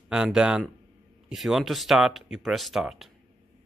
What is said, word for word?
And then if you want to start, you press start.